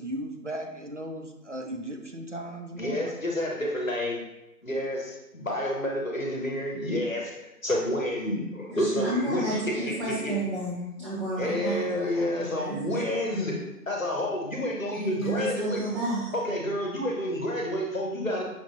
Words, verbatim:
used back in those uh, Egyptian times? Yes, just had a different name. Yes, biomedical engineering. Yes. So when? So I'm going to ask you the question then. I'm going to Hell yeah, so when? That's a whole, you ain't going to even graduate. Okay, girl, you ain't going to graduate, folks. You got